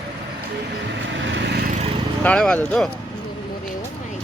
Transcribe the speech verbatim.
साडेपाच होतो